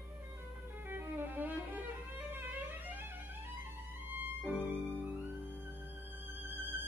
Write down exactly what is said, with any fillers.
(no speech)